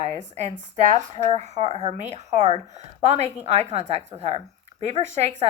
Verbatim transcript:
eyes and stabs her her mate hard while making eye contact with her. Beaver shakes at